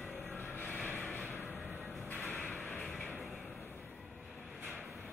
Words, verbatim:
(no speech)